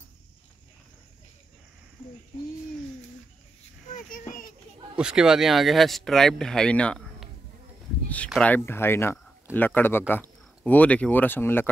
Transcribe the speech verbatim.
उसके बाद यहाँ आगे है स्ट्राइप्ड हाइना, स्ट्राइप्ड हाइना लकड़ बग्गा। वो देखिए वो रस्म लकड़